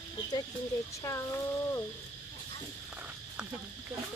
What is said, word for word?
จะกินแต่เช้า